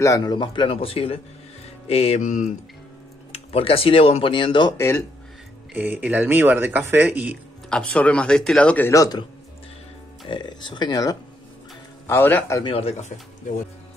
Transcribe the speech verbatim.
plano, lo más plano posible, eh, porque así le van poniendo el, eh, el almíbar de café y absorbe más de este lado que del otro. Eh, eso es genial, ¿no? Ahora almíbar de café, de vuelta.